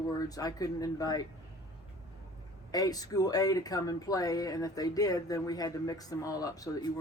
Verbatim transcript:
words, I couldn't invite A, school A to come and play, and if they did, then we had to mix them all up so that you weren't